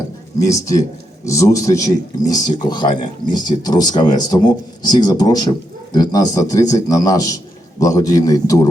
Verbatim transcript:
місті зустрічі, місті кохання, місті Трускавець. Тому всіх запрошую дев'ятнадцята тридцять на наш благодійний тур.